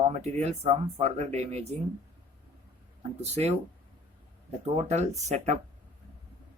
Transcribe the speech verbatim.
raw material from further damaging and to save the total setup